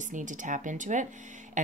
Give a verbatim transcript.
Just need to tap into it.